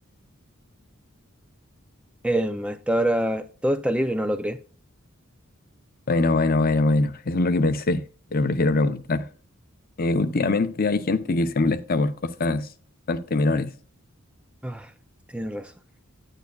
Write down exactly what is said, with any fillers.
Em, a esta hora todo está libre, ¿no lo crees? Bueno, bueno, bueno, bueno. Eso es lo que pensé, pero prefiero preguntar. Eh, últimamente hay gente que se molesta por cosas bastante menores. Ah, tienes razón.